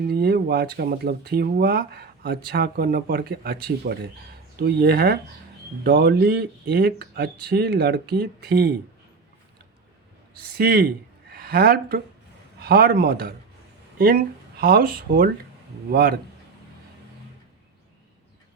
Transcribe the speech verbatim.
लिए वाच का मतलब थी हुआ, अच्छा को न पढ़ के अच्छी पढ़े। तो ये है डॉली एक अच्छी लड़की थी। सी helped her mother in house hold work.